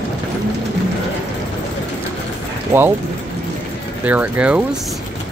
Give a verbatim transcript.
Well, there it goes.